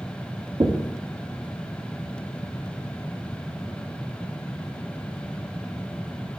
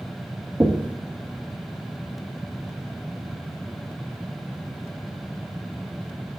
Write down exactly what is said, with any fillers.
(no speech)